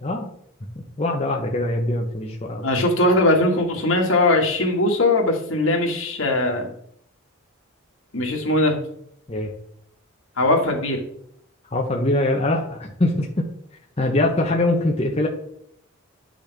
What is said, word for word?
اه واحده واحده كده، هي الدنيا ما بتمشيش انا ورا. شفت واحده ب ألفين وخمسمية وسبعة وعشرين بوصه، بس لا مش مش اسمه ده، ايه؟ حوافها كبير. حوافه كبيره يا لا. دي اكتر حاجه ممكن تقفلك.